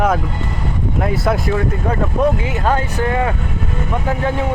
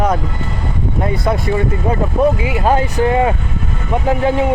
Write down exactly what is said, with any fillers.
Na isang security guard na pogi. Hi sir, ba't nandyan yung